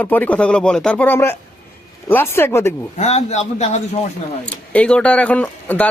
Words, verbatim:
তারপরই কথাগুলো বলে, তারপর আমরা লাস্টে একবার দেখবো। হ্যাঁ আপনি দেখাতে সমস্যা নাই। এই গরুটার এখন